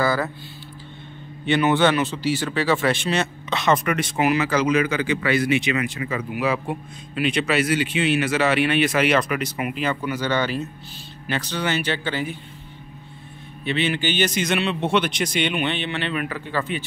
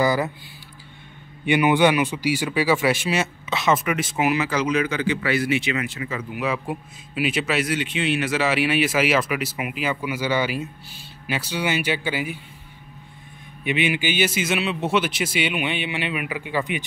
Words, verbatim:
आ रहा है। ये नौ हज़ार नौ सौ तीस रुपये का फ्रेश में। आफ्टर डिस्काउंट मैं कैलकुलेट करके प्राइस नीचे मेंशन कर दूंगा आपको। जो नीचे प्राइस लिखी हुई नज़र आ रही है ना, ये सारी आफ्टर डिस्काउंट ही आपको नज़र आ रही हैं। नेक्स्ट डिज़ाइन चेक करें जी। ये भी इनके ये सीज़न में बहुत अच्छे सेल हुए हैं। ये मैंने विंटर के काफ़ी अच्छे